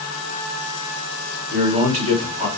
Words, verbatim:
We are going to get the puck.